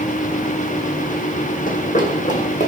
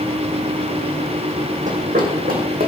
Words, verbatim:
(no speech)